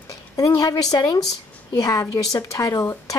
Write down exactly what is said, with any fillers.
And then you have your settings. You have your subtitle text.